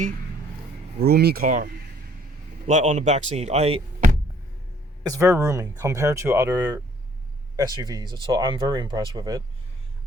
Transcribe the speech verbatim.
roomy car, like on the back seat. I it's very roomy compared to other S U Vs, so I'm very impressed with it.